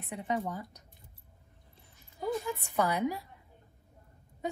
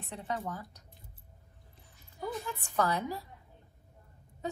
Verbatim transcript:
I said if I want. Oh, that's fun.